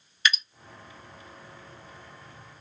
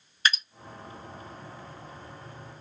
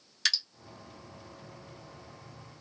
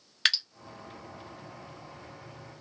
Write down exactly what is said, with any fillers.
(no speech)